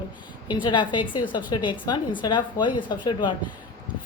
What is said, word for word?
Instead of x, you substitute x one. Instead of y, you substitute what?